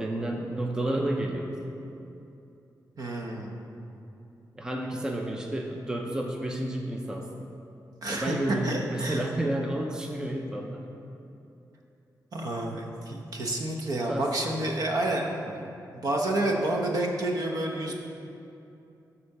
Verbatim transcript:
denilen noktalara da geliyoruz. Hımm. Hâlbuki sen o gün, işte, dört yüz altmış beşinci insansın. Ya, ben yoruldum mesela, yani, onu düşünüyor insanlar. A! Ki kesinlikle Bu ya. Bak tarz şimdi, eee, aynen. Hı hı. Bazen evet, bana da denk geliyor böyle yüz